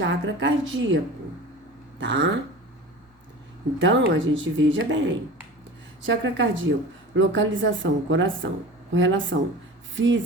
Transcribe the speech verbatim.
chakra cardíaco, tá? Então, a gente veja bem. Chakra cardíaco, localização, coração, correlação física,